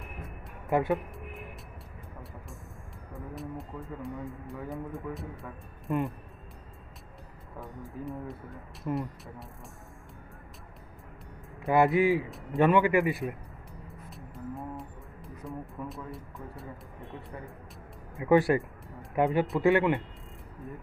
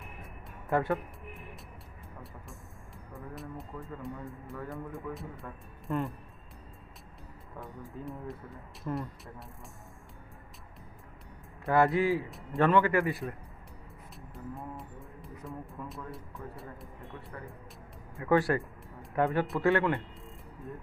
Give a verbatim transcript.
তাৰপিছত তাৰপাছত ছোৱালীজনী মোক কৈছিলে মই লৈ যাম বুলি কৈছিলোঁ তাক তাৰপিছত দিন হৈ গৈছিলে আজি জন্ম কেতিয়া দিছিলে জন্ম দিছে মোক ফোন কৰি কৈছিলে একৈছ তাৰিখ একৈছ তাৰিখ তাৰপিছত পুতিলে কোনে